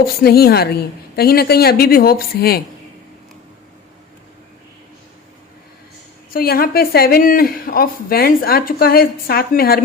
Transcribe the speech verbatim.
Hopes नहीं हार रही हैं, कहीं ना कहीं अभी भी होप्स हैं। सो so, यहाँ पे सेवन ऑफ वैंड्स आ चुका है, साथ में हर